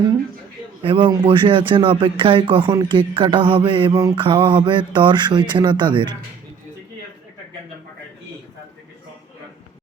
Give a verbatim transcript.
এবং বসে আছেন অপেক্ষায় কখন কেক কাটা হবে এবং খাওয়া হবে। তর সইছে না তাদের।